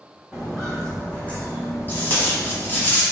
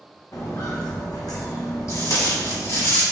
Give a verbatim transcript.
(no speech)